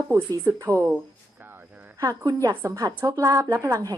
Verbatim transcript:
ปู่ศรีสุโธหากคุณอยากสัมผัสโชคลาภและพลังแห่ง